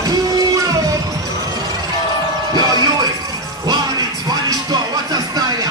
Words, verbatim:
Yo, Louis, one in Spanish store, what's a style?